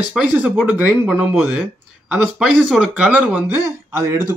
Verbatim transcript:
ஸ்பைசஸை போட்டு கிரைண்ட் பண்ணும்போது அந்த ஸ்பைசஸோட கலர் வந்து அதை எடுத்து